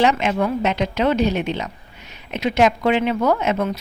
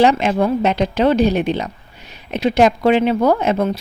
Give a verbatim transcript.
এবং ব্যাটারটাও ঢেলে দিলাম। একটু ট্যাপ করে নেব এবং